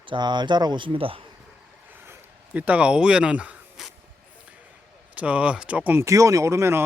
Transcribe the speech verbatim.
잘 자라고 있습니다. 이따가 오후에는 저 조금 기온이 오르면은